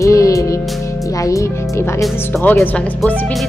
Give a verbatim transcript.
ele. E aí tem várias histórias, várias possibilidades.